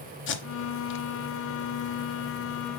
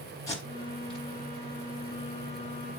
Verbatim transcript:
(no speech)